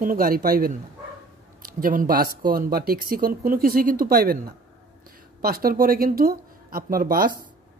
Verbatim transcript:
কোনো গাড়ি পাইবেন না, যেমন বাসকন বা ট্যাক্সিকন কোনো কিছুই কিন্তু পাইবেন না। পাঁচটার পরে কিন্তু আপনার বাস